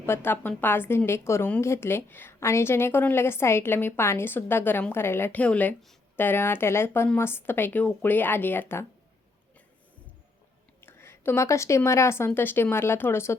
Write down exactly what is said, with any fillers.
पत आपण पाच धिंडे करून घेतले आणि जेणेकरून लगेच साईडला मी पाणीसुद्धा गरम करायला ठेवलं आहे. तर त्याला पण मस्तपैकी उकळी आली. आता तुम्हाला स्टीमर असेल तर स्टीमरला थोडंसं